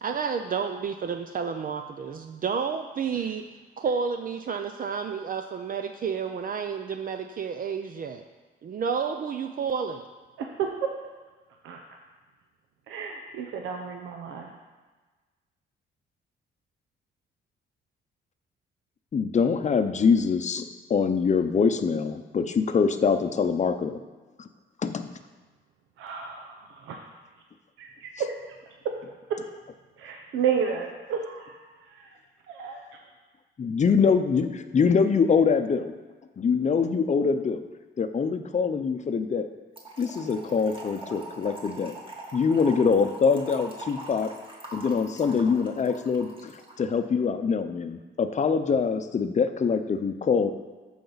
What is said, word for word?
I got a don't be for them telemarketers. Don't be calling me trying to sign me up for Medicare when I ain't the Medicare age yet. Know who you calling. You said don't read my mind. Don't have Jesus on your voicemail, but you cursed out the telemarketer. Neither. You know you, you know you owe that bill. You know you owe that bill. They're only calling you for the debt. This is a call for to collect the debt. You want to get all thugged out, Tupac, and then on Sunday you want to ask Lord to help you out. No, man. Apologize to the debt collector who called